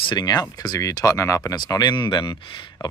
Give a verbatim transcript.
sitting out, because if you tighten it up and it's not in, then